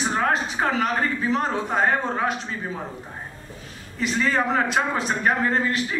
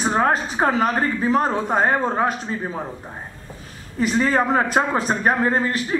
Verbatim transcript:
राष्ट्र का नागरिक बीमार होता है वो राष्ट्र भी बीमार होता है। इसलिए आपने अच्छा क्वेश्चन किया। मेरे मिनिस्ट्री